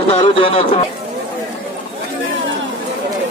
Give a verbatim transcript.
గారు